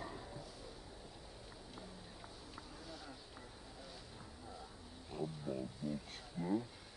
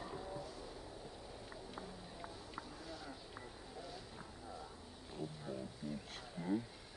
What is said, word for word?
Amb el Dexter